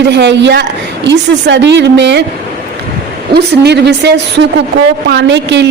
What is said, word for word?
है या इस शरीर में उस निर्विशेष सुख को पाने के लिए